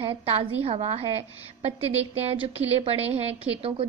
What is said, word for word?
है, ताज़ी हवा है, पत्ते देखते हैं जो खिले पड़े हैं, खेतों को